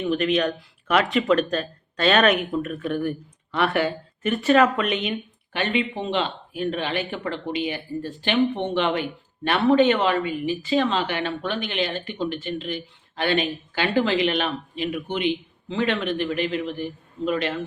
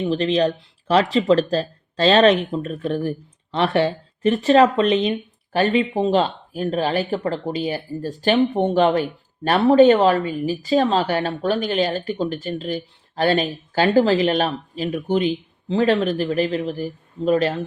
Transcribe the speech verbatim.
உதவியால் காட்சிப்படுத்த தயாராகி கொண்டிருக்கிறது. ஆக திருச்சிராப்பள்ளியின் கல்வி பூங்கா என்று அழைக்கப்படக்கூடிய இந்த ஸ்டெம் பூங்காவை நம்முடைய வாழ்வில் நிச்சயமாக நம் குழந்தைகளை அழைத்து கொண்டு சென்று அதனை கண்டு மகிழலாம் என்று கூறி உம்மிடமிருந்து விடைபெறுவது உங்களுடைய